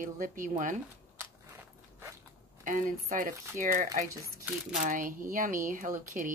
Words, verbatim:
a lippy one. And inside of here, I just keep my yummy Hello Kitty.